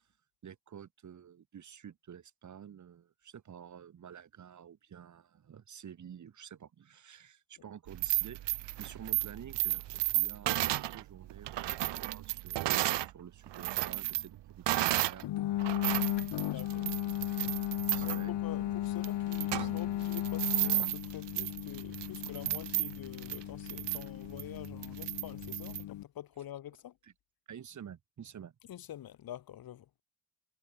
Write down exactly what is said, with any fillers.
les côtes euh, du sud de l'Espagne, euh, je sais pas, euh, Malaga ou bien euh, Séville, je sais pas. Je suis pas encore décidé. Mais sur mon planning, euh, il y a deux journées euh, sur, euh, sur le sud de l'Espagne, j'essaie de profiter de la mer. Donc, euh, pour cela, tu seras obligé de passer à peu près plus que, plus que la moitié de ton, ton voyage en Espagne, c'est ça? Donc, t'as pas de problème avec ça? À une semaine, une semaine. Une semaine, d'accord, je vois.